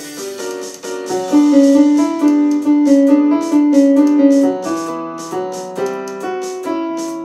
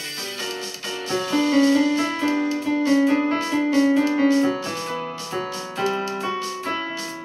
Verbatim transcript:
(no speech)